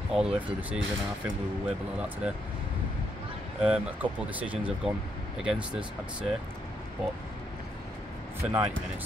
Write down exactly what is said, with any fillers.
all the way through the season, and I think we were way below that today. Um, a couple of decisions have gone against us, I'd say, but for ninety minutes